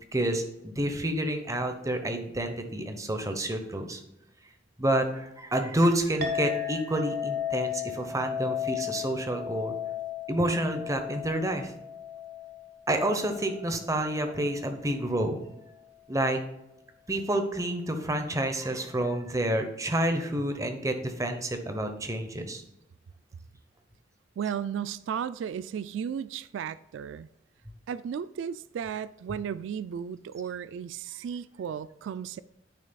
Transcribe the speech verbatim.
because they're figuring out their identity and social circles. But adults can get equally intense if a fandom fills a social or emotional gap in their life. I also think nostalgia plays a big role. Like, people cling to franchises from their childhood and get defensive about changes. Well, nostalgia is a huge factor. I've noticed that when a reboot or a sequel comes